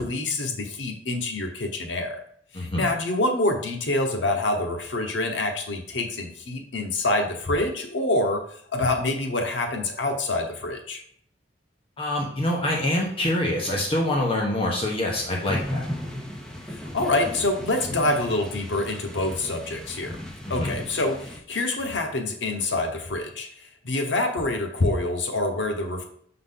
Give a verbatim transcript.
releases the heat into your kitchen air. Mm-hmm. Now, do you want more details about how the refrigerant actually takes in heat inside the fridge, or about maybe what happens outside the fridge? Um, you know, I am curious. I still want to learn more. So yes, I'd like that. All right, so let's dive a little deeper into both subjects here. Okay, so here's what happens inside the fridge. The evaporator coils are where the ref-